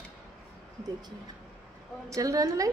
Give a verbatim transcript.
देखिए चल रहा है ना लाइट।